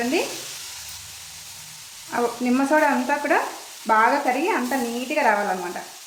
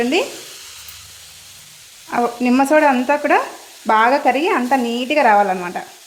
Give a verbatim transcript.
అండి నిమ్మ సోడా అంతా కూడా బాగా కరిగి అంతా నీట్గా రావాలన్నమాట.